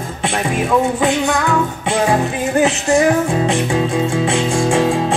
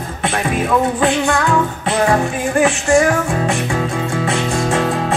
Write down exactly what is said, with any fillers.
Might be over now, but I feel it still.